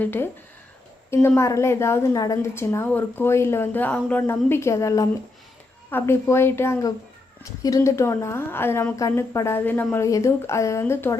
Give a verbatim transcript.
இந்த மாதிரிலாம் ஏதாவது நடந்துச்சுன்னா ஒரு கோயிலில் வந்து அவங்களோட நம்பிக்கை அதெல்லாமே அப்படி போயிட்டு அங்கே இருந்துட்டோன்னா அது நம்ம கண்ணுக்கு படாது, நம்ம எதுவும் அதை வந்து தொட